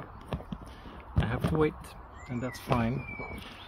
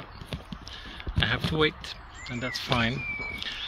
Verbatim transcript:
I have to wait, and that's fine.